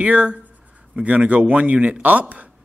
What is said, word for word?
here. We're going to go one unit up